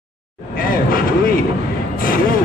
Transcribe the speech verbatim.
And three, two,